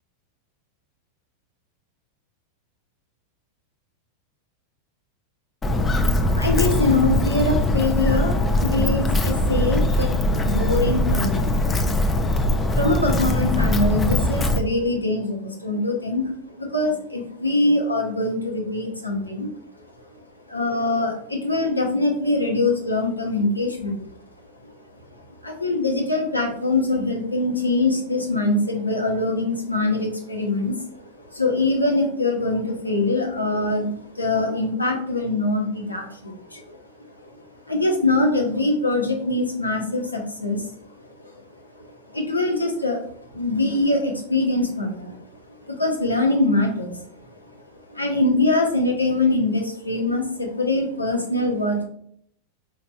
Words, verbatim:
From a performance angle, this is really dangerous, don't you think? Because if we are going to repeat something, uh, it will definitely reduce long-term engagement. I feel digital platforms are helping change this mindset by allowing smaller experiments. So even if they are going to fail, uh, the impact will not be that huge. I guess not every project needs massive success. It will just uh, be an experience for them because learning matters. And India's entertainment industry must separate personal worth